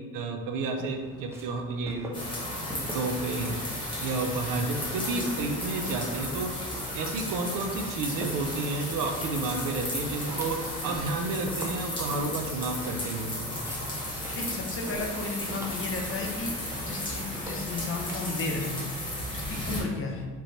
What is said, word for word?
कभी आपसे जब जो हम ये टॉप में या बाहर जब कभी खरीदने जाते हैं तो ऐसी कौन कौन सी चीज़ें होती हैं जो आपके दिमाग में रहती हैं जिनको आप ध्यान में रखते हैं और उपहारों का चुनाव करते हैं? देखिए, सबसे पहला तो मेरे दिमाग में ये रहता है कि जिस जिस इंसान को हम दे रहे हैं उसकी उम्र क्या है।